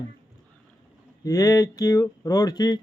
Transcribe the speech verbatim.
हे की रोडची